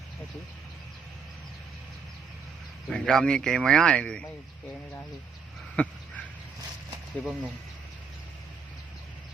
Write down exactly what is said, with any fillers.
પછી ગ્રામ ની કે માં આ રેไม่เกไม่ได้สิเดี๋ยวเบิ่งหนุ่ม